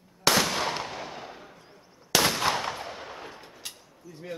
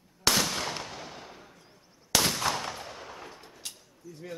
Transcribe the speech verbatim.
He's